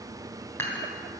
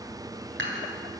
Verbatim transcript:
(no speech)